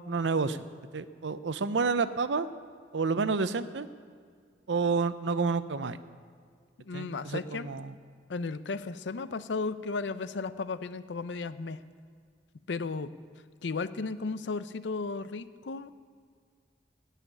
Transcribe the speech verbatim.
unos negocios. ¿Cachai? O, o son buenas las papas, o por lo menos decentes, o no como nunca más. Mm, ¿Sabes qué? Como... En el K F C me ha pasado que varias veces las papas vienen como medias meh, pero que igual tienen como un saborcito rico.